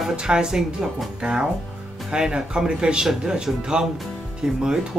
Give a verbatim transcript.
advertising tức là quảng cáo, hay là communication tức là truyền thông thì mới thuộc